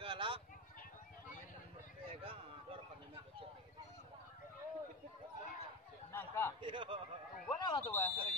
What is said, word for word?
galak nangka wala ka to ba